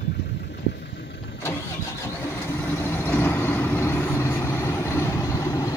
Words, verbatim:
(no speech)